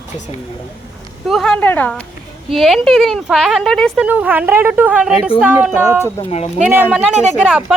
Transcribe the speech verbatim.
Two హండ్రెడా ఏంటి ఇది? నేను ఫైవ్ హండ్రెడ్ ఇస్తే నువ్వు హండ్రెడ్ టూ హండ్రెడ్ ఇస్తా ఉన్నావు. నేను ఏమన్నా నీ దగ్గర అప్ప